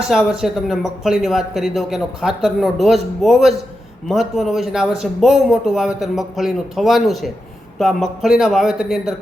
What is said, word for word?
આ વર્ષે તમને મગફળીની વાત કરી દઉં કે એનો ખાતરનો ડોઝ બહુ જ મહત્ત્વનો હોય છે અને આ વર્ષે બહુ મોટું વાવેતર મગફળીનું થવાનું છે. તો આ મગફળીના વાવેતરની અંદર